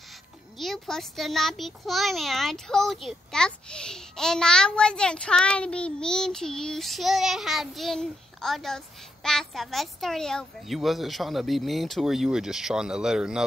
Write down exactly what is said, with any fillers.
You supposed to not be climbing. I told you. That's, and I wasn't trying to be mean to you. Shouldn't have done all those bad stuff. Let's start it over. You wasn't trying to be mean to her. You were just trying to let her know